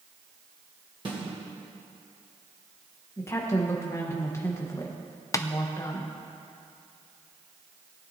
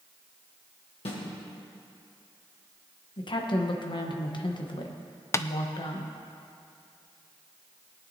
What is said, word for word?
The captain looked around him attentively, and walked on.